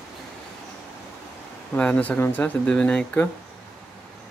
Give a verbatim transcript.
ल हेर्न सक्नुहुन्छ सिद्धिविनायकको